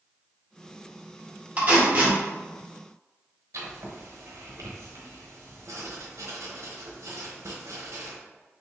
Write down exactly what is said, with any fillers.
(no speech)